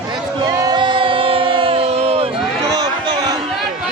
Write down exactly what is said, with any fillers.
Let's go!